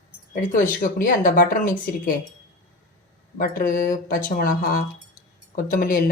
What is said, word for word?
எடுத்து வச்சுக்கக்கூடிய அந்த butter mix இருக்கே, பட்ரு, பச்சை மிளகா, கொத்தமல்லி எல்லாம்